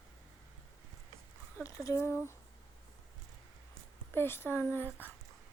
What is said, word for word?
Kaldırıyorum. Beş tane